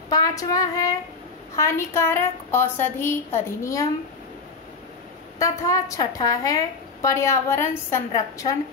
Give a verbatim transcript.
पांचवा है हानिकारक औषधि अधिनियम तथा छठा है पर्यावरण संरक्षण